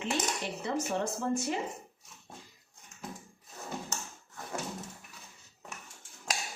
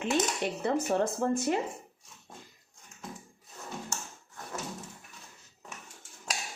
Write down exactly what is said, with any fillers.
રોટલી એકદમ સરસ બનશે।